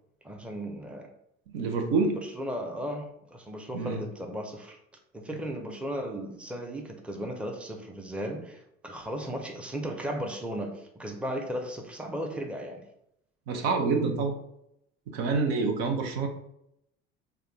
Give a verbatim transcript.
عشان ليفربول. برشلونة اه عشان برشلونة امم. خرجت أربعة صفر. الفكرة ان برشلونة السنة دي كانت كسبانة ثلاثة صفر في الذهاب. كان خلاص الماتش، اصل انت بتلعب برشلونة وكسبان عليك ثلاثة صفر، صعب قوي ترجع يعني. صعب جدا طبعا. وكمان وكمان برشلونه